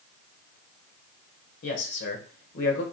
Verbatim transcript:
Yes, sir. We are going